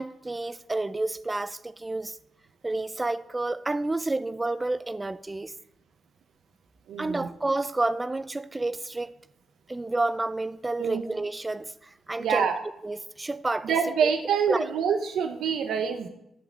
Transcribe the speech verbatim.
trees, reduce plastic use, recycle, and use renewable energies. And of Mm. course, government should create strict environmental Mm. regulations and Yeah, communities should that participate in vehicle climate. rules should be raised.